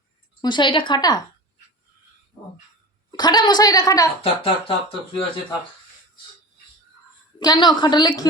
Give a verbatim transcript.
মশারিটা খাটা খাটা মশারিটা খাটা থাক থাক থাক থাক শুয়ে আছে থাক কেন খাটালে কি